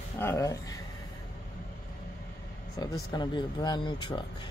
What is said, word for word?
All right. So this is going to be the brand new truck.